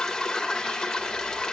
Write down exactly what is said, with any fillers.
(no speech)